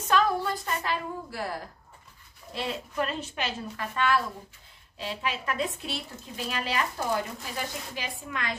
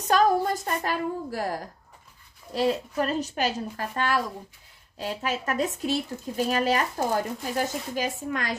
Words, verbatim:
Só umas tartarugas. É, quando a gente pede no catálogo, é, tá, tá descrito que vem aleatório, mas eu achei que viesse mais.